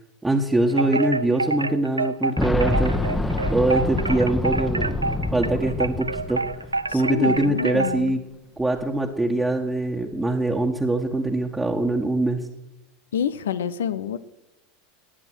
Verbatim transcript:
ansioso y nervioso más que nada por todo esto, todo este tiempo que falta, que está un poquito, como que tengo que Sí, meter así cuatro materias de más de once doce contenidos cada uno en un mes. híjole, seguro.